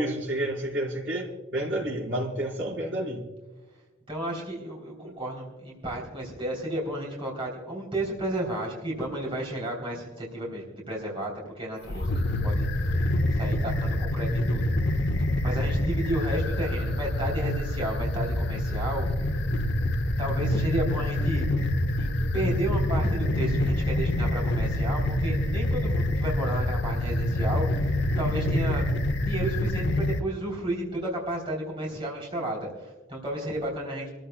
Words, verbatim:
isso, não sei o que, não sei o que, não sei o que, vem dali. Manutenção vem dali. Então, eu acho que eu, eu concordo em parte com essa ideia. Seria bom a gente colocar um terço preservar. Acho que o IBAMA ele vai chegar com essa iniciativa mesmo, de preservar, até porque é natureza. A gente pode sair tacando concreto em tudo. Mas a gente dividir o resto do terreno, metade residencial, metade comercial, talvez seria bom a gente perder uma parte do terço que a gente quer destinar para comercial, porque nem todo mundo que vai morar naquela parte residencial talvez tenha dinheiro suficiente para depois usufruir de toda a capacidade comercial instalada. Então talvez seria bacana a gente